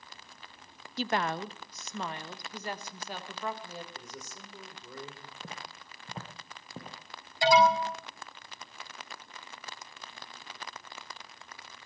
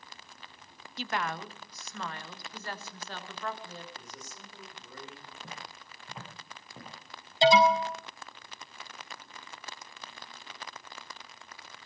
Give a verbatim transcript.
He bowed, smiled, possessed himself abruptly of... It is a simple word.